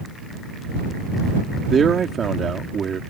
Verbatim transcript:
There I found out where